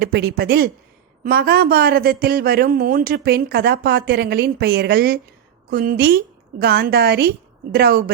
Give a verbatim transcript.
கண்டுபிடிப்பதில் மகாபாரதத்தில் வரும் மூன்று பெண் கதாபாத்திரங்களின் பெயர்கள் குந்தி, காந்தாரி, திரௌபதி.